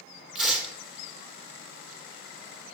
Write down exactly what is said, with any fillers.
(no speech)